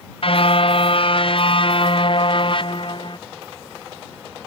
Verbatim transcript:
(no speech)